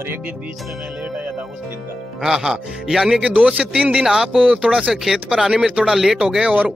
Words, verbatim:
एक दिन बीच में मैं लेट आया था उस दिन का। हाँ हाँ, यानी कि दो से तीन दिन आप थोड़ा सा खेत पर आने में थोड़ा लेट हो गए और